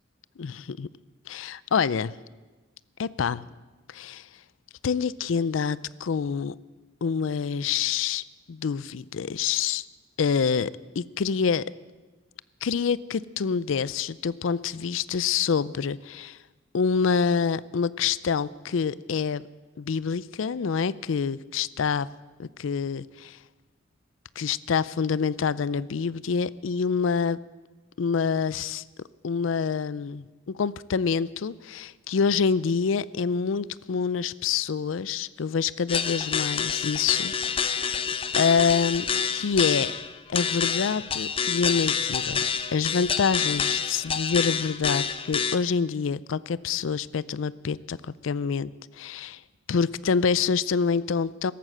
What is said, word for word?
Olha, epá, tenho aqui andado com umas dúvidas, eh, e queria, queria que tu me desses o teu ponto de vista sobre uma, uma questão que é bíblica, não é? Que, que está, que, que está fundamentada na Bíblia e uma, uma, uma, um comportamento que hoje em dia é muito comum nas pessoas, eu vejo cada vez mais isso, uh, que é a verdade e a mentira. As vantagens de se dizer a verdade, que hoje em dia qualquer pessoa espeta uma peta a qualquer momento, porque também as pessoas também estão tão